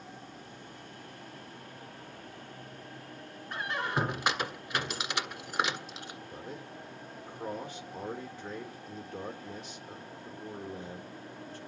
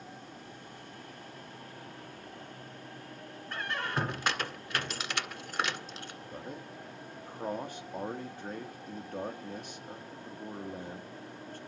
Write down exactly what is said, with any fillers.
Cross already draped in the dark mist of the borderland, which